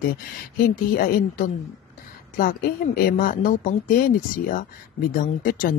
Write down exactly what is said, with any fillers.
te heng ti a en ton tlak em em a no pangte ni chi a midang te tran